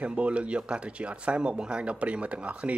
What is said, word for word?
thêm bộ lực dọc cả thị trường sai một bằng hai đầu prima từng ở khni